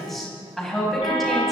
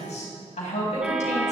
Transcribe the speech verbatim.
I hope it contains